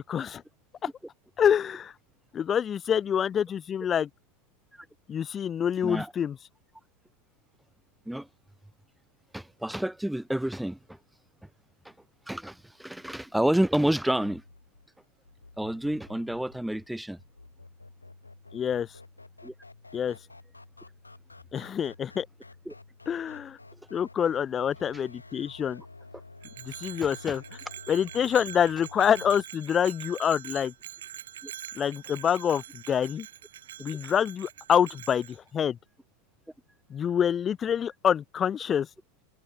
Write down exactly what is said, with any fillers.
because because you said you wanted to swim like you see in Nollywood Nah, films. you know, perspective is everything. I wasn't almost drowning. I was doing underwater meditation. Yes, yes. So called underwater meditation. Deceive yourself. Meditation that required us to drag you out like like a bag of gari. We dragged you out by the head. You were literally unconscious.